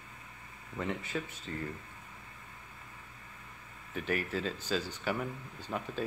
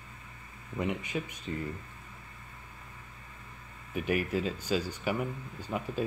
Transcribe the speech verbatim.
when it ships to you. The date that it says it's coming is not the date